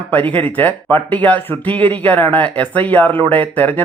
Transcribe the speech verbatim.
പരിഹരിച്ച് പട്ടിക ശുദ്ധീകരിക്കാനാണ് S I ആറിലൂടെ തെരഞ്ഞെടുപ്പ്